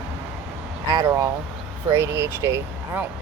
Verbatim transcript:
Adderall for A D H D. I don't